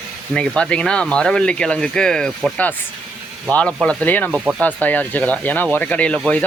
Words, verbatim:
இன்றைக்கி பார்த்திங்கன்னா மரவள்ளி கிழங்குக்கு பொட்டாஸ் வாழைப்பழத்துலேயே நம்ம பொட்டாஸ் தயாரிச்சுக்கிறோம். ஏன்னா உரக்கடையில் போய் தான்